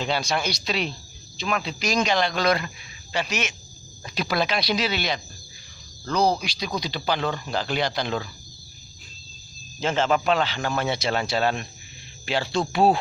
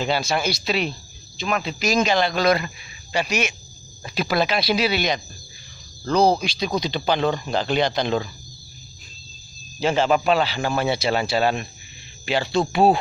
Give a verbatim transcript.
dengan sang istri. Cuma ditinggal aku lur. Tadi di belakang sendiri lihat. Loh, istriku di depan lur, nggak kelihatan lur. Ya nggak apa-apa lah, namanya jalan-jalan biar tubuh